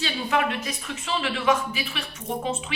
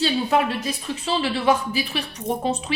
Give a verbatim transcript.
elle nous parle de destruction, de devoir détruire pour reconstruire.